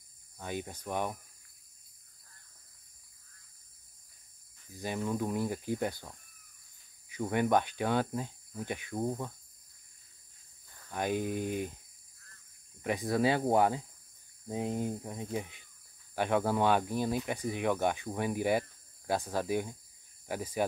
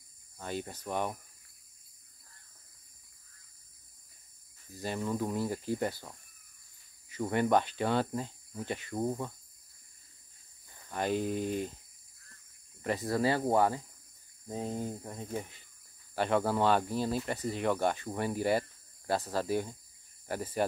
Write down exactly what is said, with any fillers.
Aí, pessoal. Fizemos num domingo aqui, pessoal. Chovendo bastante, né? Muita chuva. Aí não precisa nem aguar, né? Nem que a gente tá jogando uma aguinha, nem precisa jogar. Chovendo direto, graças a Deus, né? Agradecer a